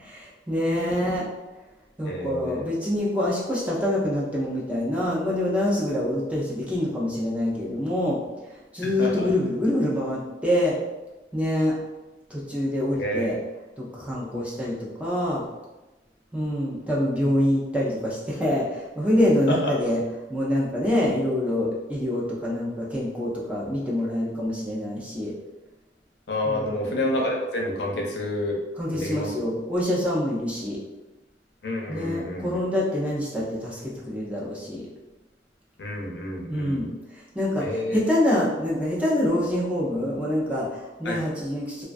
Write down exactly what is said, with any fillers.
ねえ。だから別にこう足腰立たなくなってもみたいな、まあ、でもダンスぐらい踊ったりしてできるのかもしれないけれども、ずーっとぐるぐるぐるぐる回ってね、途中で降りえてどっか観光したりとか、うん、多分病院行ったりとかして船の中でもうなんかね、いろいろ医療とかなんか健康とか見てもらえるかもしれないし、ー、ああ、でも船の中でも全部完結完結でしますきます。よ。お医者さんもいるし、うんうんね、転んだって何したって助けてくれるだろうし、うんうんうん。うんううん。ん。なんか下手えな、なんか下手な老人ホームもなんかね、えはちじゅういくつ